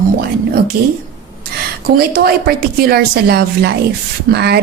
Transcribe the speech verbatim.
someone, okay? Kung ito ay particular sa love life, maaari